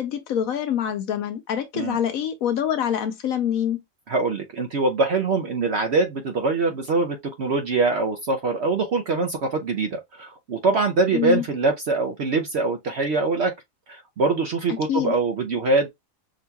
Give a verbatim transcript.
دي بتتغيّر مع الزمن، أركّز إمم. على إيه وأدوّر على أمثلة منين؟ هاقول لِك، أنتِ وضّحي لهم إن العادات بتتغيّر بسبب التكنولوجيا أو السفر أو دخول كمان ثقافات جديدة، وطبعًا ده بيبان إمم، في اللبس أو في اللبس أو التحية أو الأكل. برضه شوفي كتب أكيد. أو فيديوهات